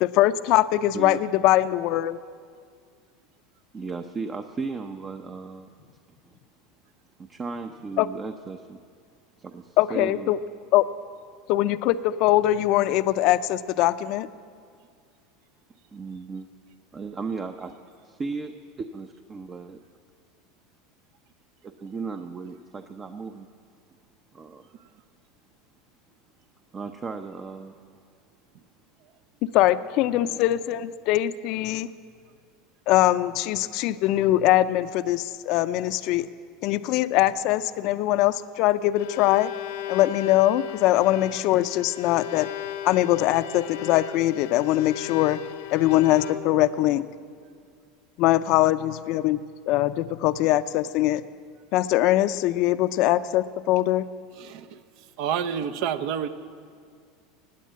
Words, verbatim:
The first topic is rightly dividing the word. Yeah, I see. I see him, but uh, I'm trying to okay. access him. So I can okay. So, oh, so when you click the folder, you weren't able to access the document. Mm-hmm. I, I mean, I, I see it on the screen, but I can do nothing with it. It's like it's not moving. Uh, and I try to. Uh, I'm sorry, Kingdom Citizen Stacy. Um, she's she's the new admin for this uh, ministry. Can you please access? Can everyone else try to give it a try and let me know? Because I, I want to make sure it's just not that I'm able to access it because I created it. I want to make sure everyone has the correct link. My apologies if you're having uh, difficulty accessing it. Pastor Ernest, are you able to access the folder? Oh, I didn't even try because I already.